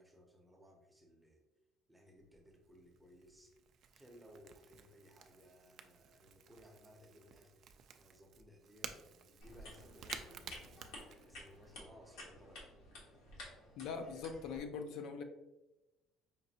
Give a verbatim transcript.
شويه عشان نروح بحيث اللي احنا جبت تقدير كلي كويس، عشان لو احتاجنا اي حاجه نكون يعني ما تعجبنا ظابطين تقدير دي بقى خلاص. لا بالظبط، انا جيت برضه سنه اولى